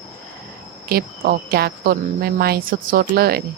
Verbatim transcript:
เก็บออกจากต้นใหม่ๆสดๆเลยนี่